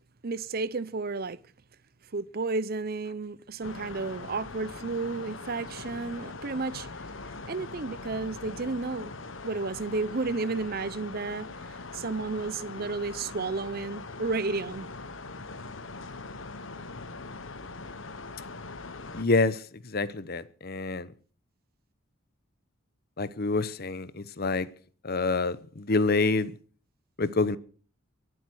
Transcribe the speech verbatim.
mistaken for like food poisoning, some kind of awkward flu infection, pretty much anything because they didn't know what it was and they wouldn't even imagine that someone was literally swallowing radium. Yes, exactly that. And like we were saying, it's like uh, delayed recognition.